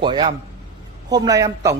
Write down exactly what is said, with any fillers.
của em. Hôm nay em tổng